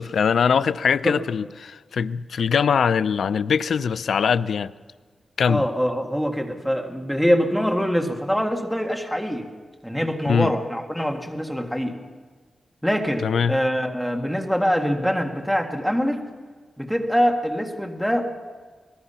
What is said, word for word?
يعني انا انا واخد حاجات كده في ال... في في الجامعه عن ال... عن البيكسلز، بس على قد يعني. كم. اه اه هو كده، فهي بتنور اللون الاسود، فطبعا الاسود ده ما بيبقاش حقيقي لان هي بتنوره، احنا عمرنا ما بنشوف الاسود الحقيقي. لكن تمام. آه آه، بالنسبه بقى للبانل بتاعه الاموليد، بتبقى الاسود ده